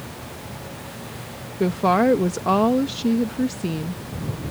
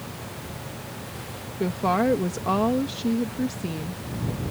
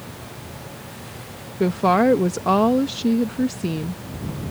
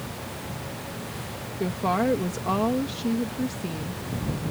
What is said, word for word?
So far it was all as she had foreseen.